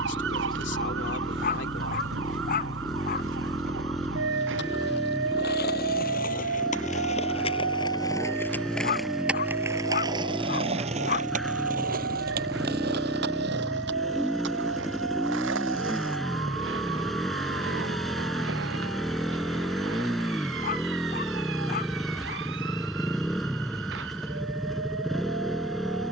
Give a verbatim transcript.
Gusto ko rin kasama babae ko.